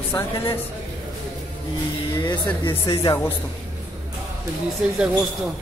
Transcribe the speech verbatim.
Los Ángeles y es el dieciséis de agosto. El dieciséis de agosto.